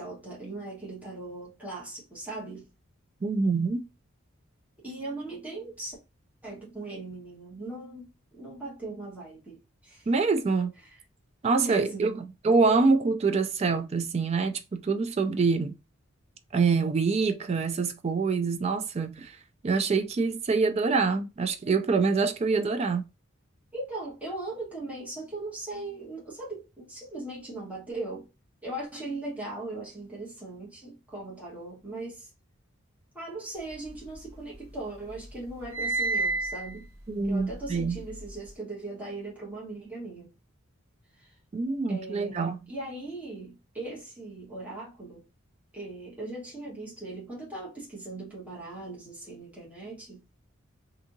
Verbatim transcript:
alta, ele não é aquele tarô clássico, sabe? Uhum. E eu não me dei muito certo com ele, menina. Não, não bateu uma vibe. Mesmo? Nossa, eu, Mesmo. eu amo cultura celta, assim, né? Tipo, tudo sobre é, Wicca, essas coisas. Nossa, eu achei que você ia adorar. Acho que eu, pelo menos, acho que eu ia adorar. Então, eu amo também, só que eu não sei, sabe, simplesmente não bateu. Eu achei ele legal, eu achei interessante como tarô, mas, ah, não sei, a gente não se conectou. Eu acho que ele não é pra ser meu, sabe? Eu Hum, até tô Sim. sentindo esses dias que eu devia dar ele pra uma amiga minha. Hum, que legal. E aí, esse oráculo, eh, eu já tinha visto ele quando eu tava pesquisando por baralhos, assim, na internet.